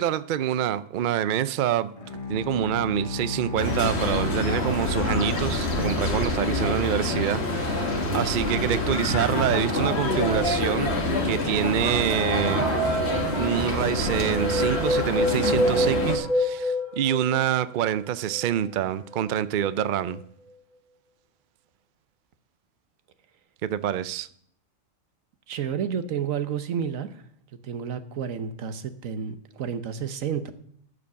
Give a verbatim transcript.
ahora tengo una, una de mesa, tiene como una mil seiscientos cincuenta, pero ya tiene como sus añitos, la compré cuando estaba iniciando la universidad. Así que quería actualizarla. He visto una configuración que tiene un Ryzen cinco siete mil seiscientos X y una cuarenta sesenta con treinta y dos de RAM. ¿Qué te parece? Chévere, yo tengo algo similar. Yo tengo la cuarenta setenta, cuarenta sesenta.